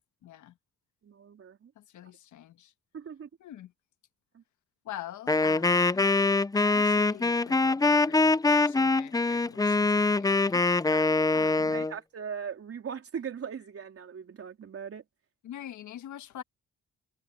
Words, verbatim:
Yeah. All over. That's really strange. Hmm. Well, I have to rewatch The Good Place again now that we've been talking about it. No, you need to watch